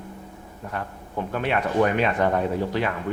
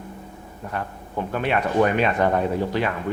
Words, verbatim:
นะครับผมก็ไม่อยากจะอวยไม่อยากจะอะไรแต่ยกตัวอย่าง